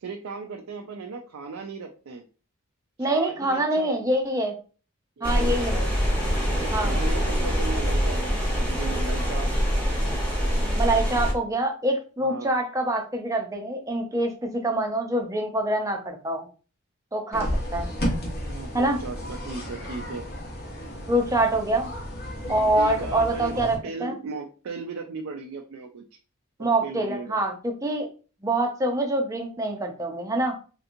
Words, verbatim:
फिर एक काम करते हैं अपन, है ना, खाना नहीं रखते हैं, नहीं नहीं, शादी खाना अच्छा नहीं है, है। यही है। हाँ यही यही है। है। हाँ। यही रखते हैं अपन, मलाई चाप। मलाई चाप हो गया, एक फ्रूट हाँ चाट का बास्केट भी रख देंगे, इन केस किसी का मन हो जो ड्रिंक वगैरह ना करता हो तो खा सकता है है फ्रूट ना। चाट का ठीक है, ठीक है। फ्रूट चाट हो गया। और और बताओ क्या रख सकते मॉकटेल, हैं। मॉकटेल भी रखनी पड़ेगी अपने को कुछ, कॉकटेल मॉकटेल, वगैरह। हाँ, क्योंकि बहुत से होंगे जो ड्रिंक नहीं करते होंगे, है ना।